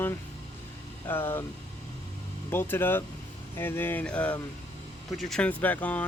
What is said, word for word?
um, bolt it up, and then um, put your trims back on.